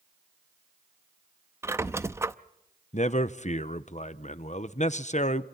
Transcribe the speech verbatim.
"Never fear," replied Manuel. "If necessary,